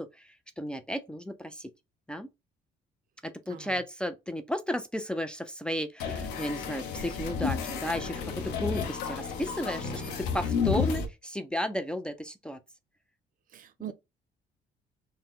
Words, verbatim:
что мне опять нужно просить, да. Это Ага. получается, ты не просто расписываешься в своей, я не знаю, в своих неудачах, да, еще и в какой-то глупости расписываешься, что ты повторно себя довел до этой ситуации. Ну